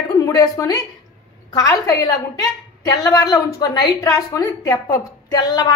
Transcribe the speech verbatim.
పెట్టుకుని ముడేసుకొని కాలు కయ్యేలాగుంటే తెల్లవారులో ఉంచుకొని నైట్ రాసుకొని తెప్ప తెల్లవారు